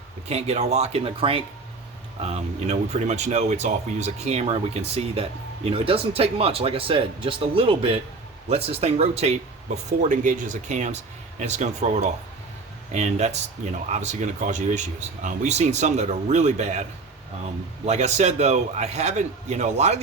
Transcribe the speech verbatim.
we can't get our lock in the crank, um, you know, we pretty much know it's off. We use a camera, we can see that, you know, it doesn't take much. Like I said, just a little bit lets this thing rotate before it engages the cams, and it's going to throw it off. And that's, you know, obviously going to cause you issues. Um, we've seen some that are really bad. Um, like I said, though, I haven't, you know, a lot of